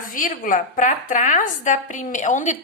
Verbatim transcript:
vírgula para trás da primeira, onde